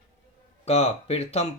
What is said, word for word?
क प्रथम